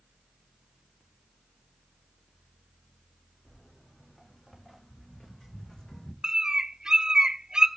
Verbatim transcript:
(no speech)